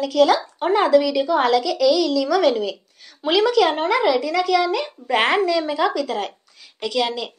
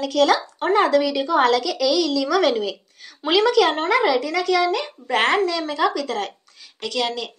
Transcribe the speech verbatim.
කියලා ඔන්න අද වීඩියෝ එක ඔයාලගේ ඒ ඉල්ලීම වෙනුවෙන් මුලින්ම කියන්න ඕන රෙටිනා කියන්නේ බ්‍රෑන්ඩ් නේම් එකක් විතරයි. ඒ කියන්නේ